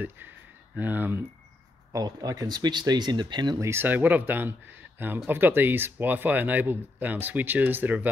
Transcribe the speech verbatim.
Um, I'll, I can switch these independently. So what I've done, um, I've got these Wi-Fi enabled um, switches that are available